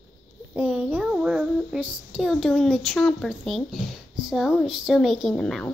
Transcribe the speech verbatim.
There you go. We're, we're still doing the chomper thing. So we're still making the mouth.